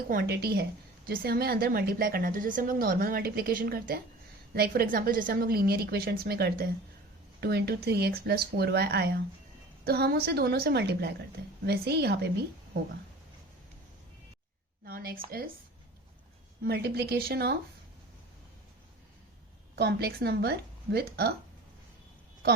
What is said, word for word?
Quantity है जिसे हमें अंदर मल्टीप्लाई करना है। तो जैसे हम लोग नॉर्मल मल्टीप्लिकेशन करते हैं, लाइक फॉर एग्जांपल जैसे हम लोग लीनियर इक्वेशंस में करते हैं, two into three x plus four Y आया तो हम उसे दोनों से मल्टीप्लाई करते हैं, वैसे ही यहाँ पे भी होगा। Now next is multiplication of complex number with a